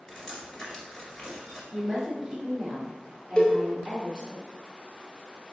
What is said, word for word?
You mustn't keep me now, as I am ever so